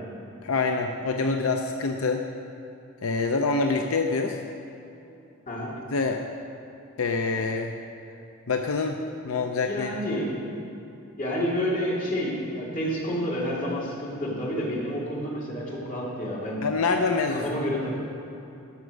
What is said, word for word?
Aynen. Hocamız biraz sıkıntı. Ee, zaten onunla birlikte yapıyoruz. Aha. Ve ee, bakalım ne olacak ne. Yani yani böyle şey ya tenis konuları her zaman sıkıntıdır. Tabii de benim okulda mesela çok rahattı ya. Ben Sen nereden kafama mezunsun? göre tak